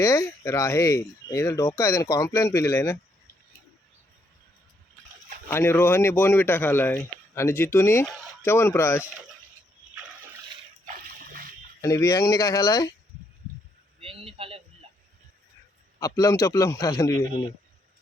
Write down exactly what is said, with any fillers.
हे राहेल. हे डोका आहे, त्याने कॉम्प्लेन पिलेलं आहे ना. आणि रोहननी बोनविटा खालाय आणि जितूनी च्यवनप्राश आणि वियांगनी काय खालाय? वियांगनी खालाय हुल्ला. अपलम चपलम खाल्लं वियांगनी.